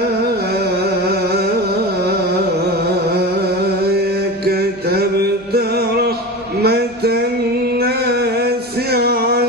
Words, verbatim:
كتبت رحمة